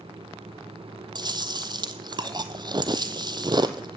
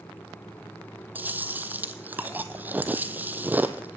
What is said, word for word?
(no speech)